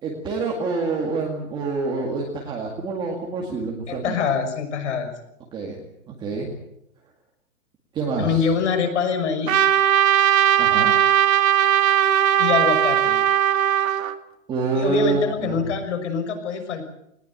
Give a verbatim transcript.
¿Entero o, o, en, o- o en tajada? ¿Cómo lo, cómo lo sirven En usualmente? tajadas, en tajadas. Ok, ok. ¿Qué También lleva más? una arepa de maíz Ajá. y aguacate. Y obviamente lo que Oh, nunca, lo que nunca puede faltar